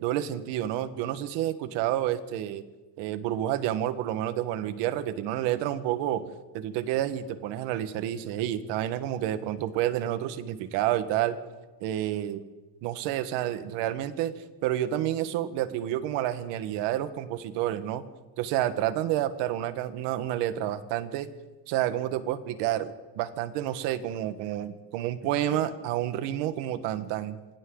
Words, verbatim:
doble sentido, ¿no? Yo no sé si has escuchado este, eh, Burbujas de Amor, por lo menos de Juan Luis Guerra, que tiene una letra un poco que tú te quedas y te pones a analizar y dices, hey, esta vaina como que de pronto puede tener otro significado y tal. Eh, no sé, o sea, realmente, pero yo también eso le atribuyo como a la genialidad de los compositores, ¿no? Que, o sea, tratan de adaptar una, ca- una, una letra bastante, o sea, ¿cómo te puedo explicar? Bastante, no sé, como, como, como un poema a un ritmo como tan, tan